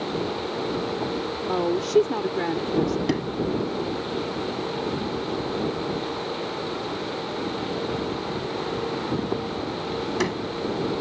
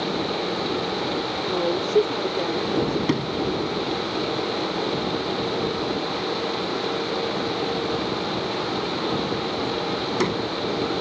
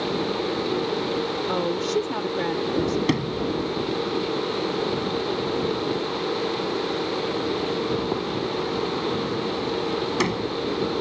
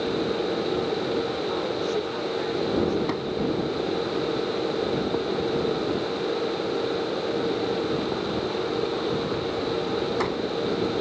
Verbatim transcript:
Oh, she's not a private person.